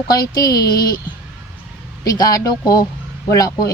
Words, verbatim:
Kay ti pigado ko wala ko